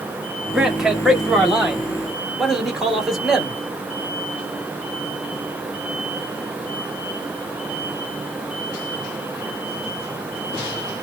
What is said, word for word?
Grant can't break through our line. Why doesn't he call off his men?